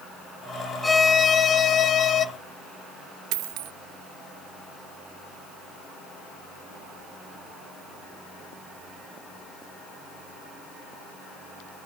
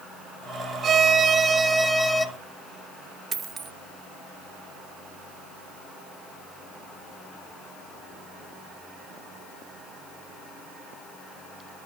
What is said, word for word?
(no speech)